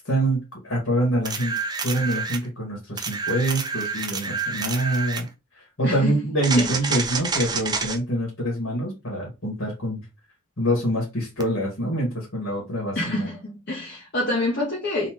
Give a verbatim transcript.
están apagando a la gente, curando a la gente con nuestros impuestos y no pasa nada. O también delincuentes, ¿no? Que aprovechan tener tres manos para apuntar con dos o más pistolas, ¿no? Mientras con la otra vas a... O también ponte que